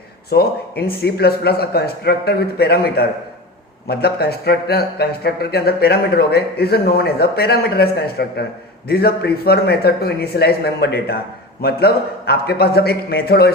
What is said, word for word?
So in C plus plus a constructor with parameter, मतलब constructor constructor के अंदर parameter हो गए, is known as a parameterised constructor. This is a preferred method to initialise member data. मतलब आपके पास जब एक मेथड हो